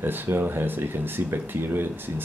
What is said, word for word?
as well as you can see bacteria inside.